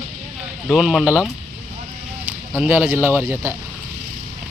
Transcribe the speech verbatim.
డోన్ మండలం నంద్యాల జిల్లా వారి జత.